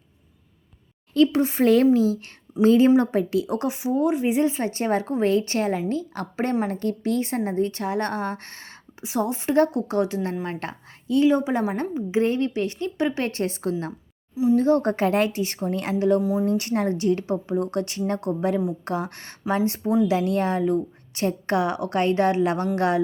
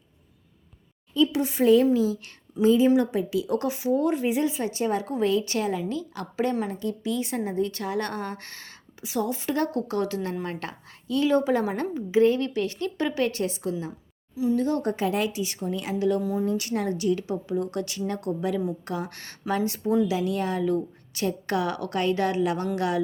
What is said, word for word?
ఇప్పుడు ఫ్లేమ్ని మీడియంలో పెట్టి ఒక ఫోర్ విజిల్స్ వచ్చే వరకు వెయిట్ చేయాలండి. అప్పుడే మనకి పీస్ అన్నది చాలా సాఫ్ట్గా కుక్ అవుతుందన్నమాట. ఈ లోపల మనం గ్రేవీ పేస్ట్ని ప్రిపేర్ చేసుకుందాం. ముందుగా ఒక కడాయి తీసుకొని అందులో మూడు నుంచి నాలుగు జీడిపప్పులు, ఒక చిన్న కొబ్బరి ముక్క, వన్ స్పూన్ ధనియాలు, చెక్క, ఒక ఐదారు లవంగాలు,